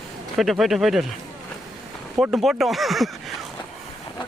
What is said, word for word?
போய்ட்டு போய்ட்டு போய்ட்டு போட்டும் போட்டோம்